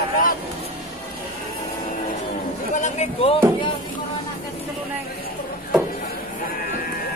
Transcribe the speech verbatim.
Hindi ko lang may go.